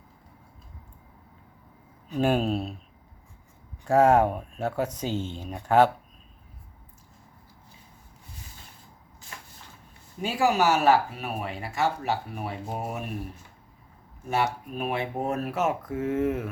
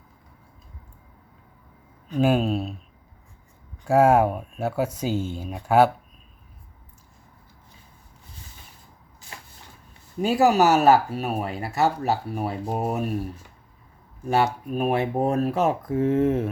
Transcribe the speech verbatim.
หนึ่ง เก้าแล้วก็สี่นะครับนี่ก็มาหลักหน่วยนะครับหลักหน่วยบนหลักหน่วยบนก็คือ